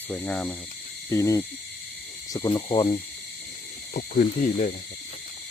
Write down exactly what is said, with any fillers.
สวยงามนะครับปีนี้สกลนครทุกพื้นที่เลยนะครับ